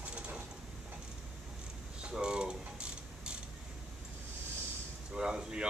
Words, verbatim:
So, to be honest with you,